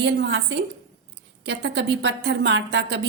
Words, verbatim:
real वहां से क्या था, कभी पत्थर मारता, कभी